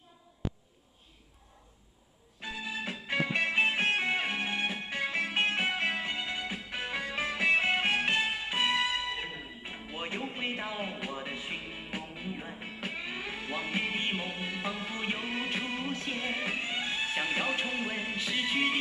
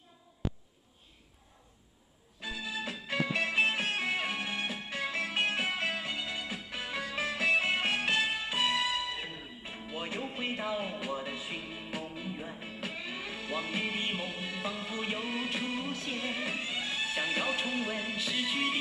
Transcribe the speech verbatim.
我又回到我的寻梦园，往日的梦仿佛又出现，想要重温逝去的